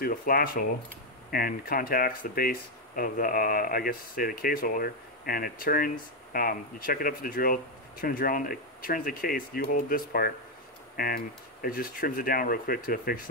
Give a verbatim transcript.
to the flash hole and contacts the base of the, uh, I guess say the case holder, and it turns, um, you check it up to the drill, turn the drill on, it turns the case, you hold this part, and it just trims it down real quick to affix